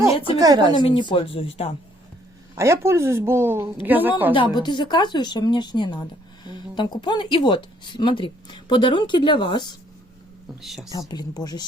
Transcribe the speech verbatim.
Ну, я цими купонами не пользуюсь, да. А я пользуюсь, бо я ну, заказываю. Мам, да, бо ты заказываешь, а мне ж не надо. Угу. Там купоны. И вот, смотри, подарунки для вас. Сейчас. Да, блин, боже,